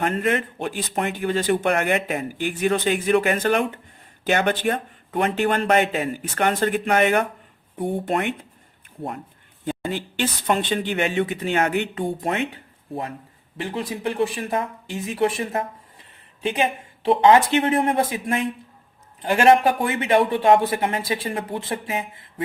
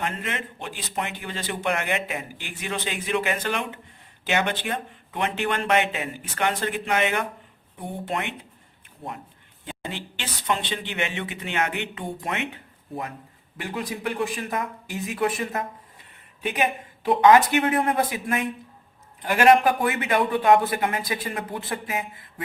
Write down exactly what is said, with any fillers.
Hundred और इस point की वजह से ऊपर आ गया टेन, एक जीरो से एक जीरो कैंसिल आउट, क्या बच गया ट्वेंटी वन बाई टेन। इसका आंसर कितना आएगा टू पॉइंट वन, यानी इस फंक्शन की वैल्यू कितनी आ गई टू पॉइंट वन। बिल्कुल सिंपल क्वेश्चन था, इजी क्वेश्चन था, ठीक है। तो आज की वीडियो में बस इतना ही। अगर आपका कोई भी डाउट हो तो आप उसे कमेंट सेक्शन में पूछ सकते हैं।